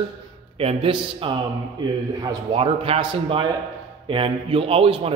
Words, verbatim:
and this um, is, has water passing by it, and you'll always want to